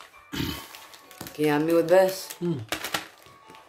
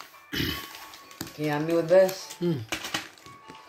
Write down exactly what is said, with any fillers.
Can y'all me with this? Mm.